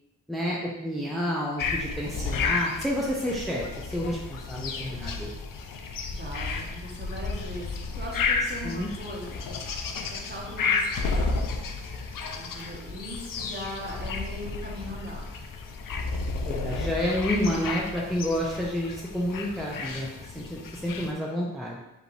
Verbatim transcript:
Né, opinião, pedir para ensinar, sem você ser chefe, ser o responsável e coordenador. Já, aconteceu várias vezes. Eu acho que tem que ser uma coisa, isso já é meio caminho andado. É, já é um imã, né, para quem gosta de se comunicar, né? se, sente, se sente mais à vontade.